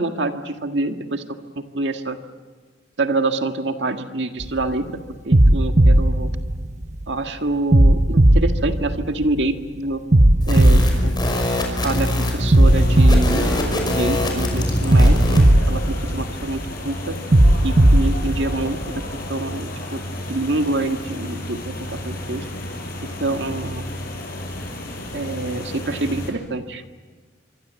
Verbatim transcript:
vontade de fazer, depois que eu concluir essa, essa graduação, eu tenho vontade de, de estudar letra, porque, enfim, eu quero, eu acho interessante, né? Eu sempre admirei no, é, a minha professora de direito, ela sempre foi uma pessoa muito culta e que me entendia muito da questão tipo, de língua e de apresentação de texto. Então, é, eu sempre achei bem interessante.